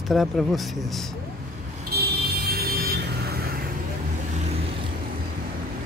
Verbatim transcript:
Vou mostrar para vocês.